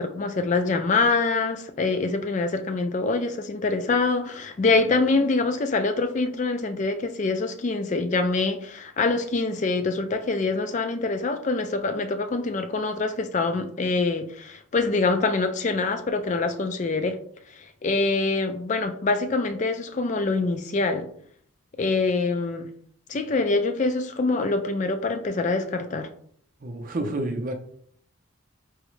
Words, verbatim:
como hacer las llamadas, eh, ese primer acercamiento, oye, ¿estás interesado? De ahí también, digamos que sale otro filtro en el sentido de que si de esos quince llamé a los quince y resulta que diez no estaban interesados, pues me toca, me toca continuar con otras que estaban, eh, pues digamos, también opcionadas, pero que no las consideré. Eh, bueno, básicamente eso es como lo inicial. Em, sí, creería yo que eso es como lo primero para empezar a descartar. Uy,